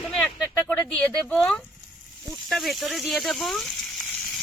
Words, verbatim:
প্রথমে একটা একটা করে দিয়ে দেব, পুরটা ভেতরে দিয়ে দেব।